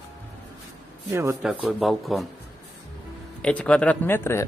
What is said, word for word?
И вот такой балкон. Эти квадратные метры